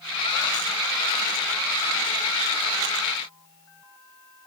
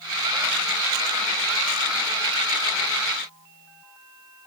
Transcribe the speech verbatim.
(no speech)